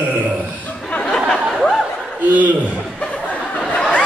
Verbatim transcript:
Ugh. Ugh.